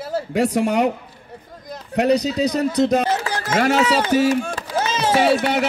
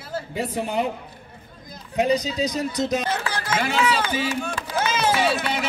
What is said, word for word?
Best समाव. Felicitation to the runners-up team. Salvaga.